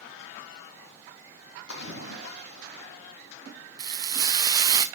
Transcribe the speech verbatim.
(no speech)